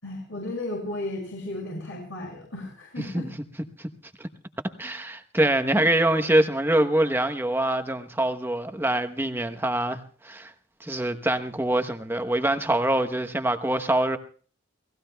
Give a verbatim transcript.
哎，我对那个锅也其实有点太坏了。对，你还可以用一些什么热锅凉油啊这种操作来避免它就是粘锅什么的。我一般炒肉就是先把锅烧热，